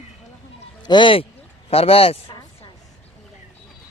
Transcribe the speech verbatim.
এই পারবেশ